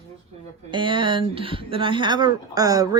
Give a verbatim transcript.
And then I have a, a